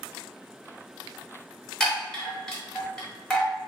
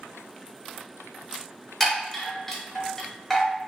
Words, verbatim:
(no speech)